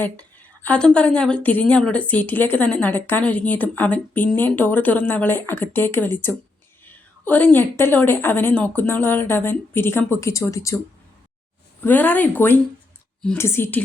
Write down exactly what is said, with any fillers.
അതും പറഞ്ഞ് അവൾ തിരിഞ്ഞ് അവളുടെ സീറ്റിലേക്ക് തന്നെ നടക്കാനൊരുങ്ങിയതും അവൻ പിന്നെയും ഡോറ് തുറന്ന് അവളെ അകത്തേക്ക് വലിച്ചു. ഒരു ഞെട്ടലോടെ അവനെ നോക്കുന്നവളോട് അവൻ പിരികം പൊക്കി ചോദിച്ചു, വേർ ആർ യു ഗോയിങ്? എൻ്റെ സീറ്റിൽ